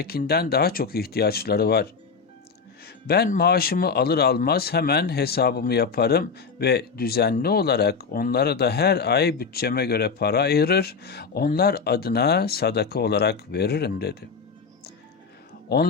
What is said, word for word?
öncekinden daha çok ihtiyaçları var. Ben maaşımı alır almaz hemen hesabımı yaparım ve düzenli olarak onlara da her ay bütçeme göre para ayırır, onlar adına sadaka olarak veririm dedi. Onlar